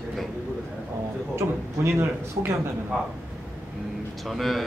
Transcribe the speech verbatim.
네. 어, 좀 본인을 소개한다면? 음, 저는